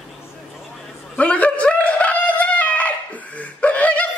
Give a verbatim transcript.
Look at